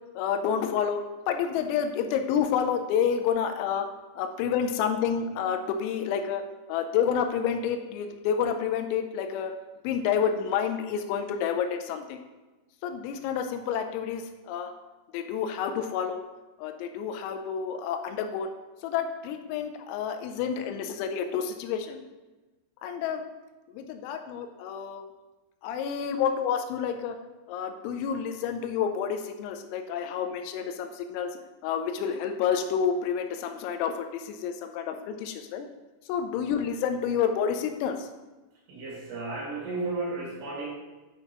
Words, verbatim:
uh, don't follow. But if they do, if they do follow, they gonna uh, uh, prevent something uh, to be like uh, uh, they're gonna prevent it. You, they're gonna prevent it like uh, being divert. Mind is going to divert it something. So these kind of simple activities uh, they do have to follow. Uh, they do have to uh, undergo, so that treatment uh, isn't necessary at those situations. And uh, with that note, uh, I want to ask you like, uh, uh, do you listen to your body signals? Like I have mentioned some signals uh, which will help us to prevent some kind of uh, diseases, some kind of health issues, right? So do you listen to your body signals? Yes, uh, I'm looking forward to responding